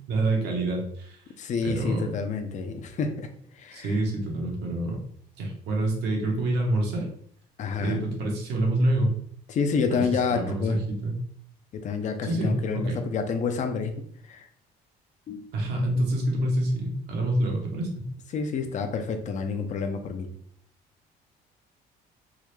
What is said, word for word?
nada de calidad. Sí, sí, Pero totalmente. sí, sí, total, pero ya. Bueno, este, creo que voy a ir a almorzar. Eh, Ajá. ¿te parece si hablamos luego? Sí, sí, yo A ver también si ya, sacamos tipo, mensajito. yo también ya Sí, casi tengo sí, que ir a ok. almorzar porque ya tengo esa hambre. Ajá, entonces, ¿qué te parece si hablamos luego? ¿Te parece? Sí, sí, está perfecto, no hay ningún problema por mí.